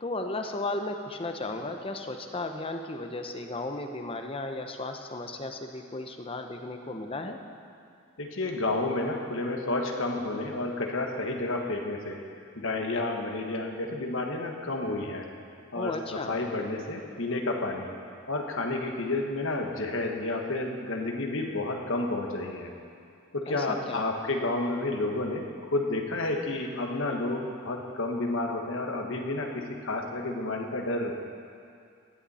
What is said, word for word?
तो अगला सवाल मैं पूछना चाहूँगा, क्या स्वच्छता अभियान की वजह से गाँव में बीमारियाँ या स्वास्थ्य समस्या से भी कोई सुधार देखने को मिला है? देखिए गांवों में ना खुले में शौच कम होने और कचरा सही जगह फेंकने से डायरिया, मलेरिया जैसी बीमारियां ना कम हुई हैं। और ओह अच्छा, सफाई बढ़ने से पीने का पानी और खाने की चीजें में ना जहर या फिर गंदगी भी बहुत कम पहुंच रही है। तो क्या ऐसा क्या? आपके गांव में भी लोगों ने खुद देखा है कि अब ना लोग बहुत कम बीमार होते हैं और अभी भी ना किसी खास तरह की बीमारी का डर?